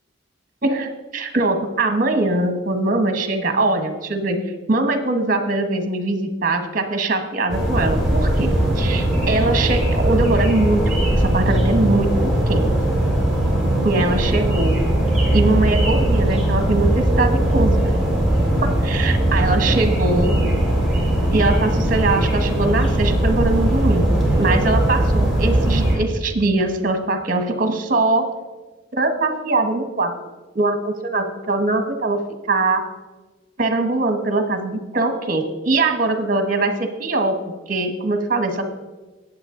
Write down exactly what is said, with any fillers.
Pronto, amanhã, quando mamãe chegar, olha, deixa eu dizer, mamãe, quando veio a primeira vez me visitar, fiquei até chateada com ela. Por quê? Ela chega, onde eu moro é muito quente, esse apartamento é muito quente. E ela chegou, e mamãe é gordinha, né? Então ela tem muita necessidade de coisa. Aí ela chegou, e ela passou, sei lá, acho que ela chegou na sexta, foi embora no domingo. Mas ela passou esses, esses dias que ela ficou aqui, ela ficou só trancafiada no quarto, no ar-condicionado, porque ela não aguentava ficar perambulando pela casa de tão quente. E agora, quando ela vier, vai ser pior, porque, como eu te falei, só